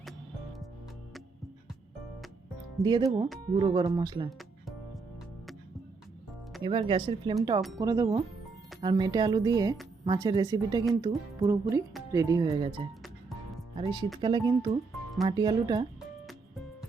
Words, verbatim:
দিয়ে দেবো গুঁড়ো গরম মশলা। এবার গ্যাসের ফ্লেমটা অফ করে দেবো। আর মেটে আলু দিয়ে মাছের রেসিপিটা কিন্তু পুরোপুরি রেডি হয়ে গেছে। আর এই শীতকালে কিন্তু মাটি আলুটা